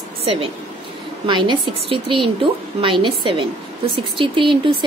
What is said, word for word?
seven, minus sixty three into minus seven, तो sixty three into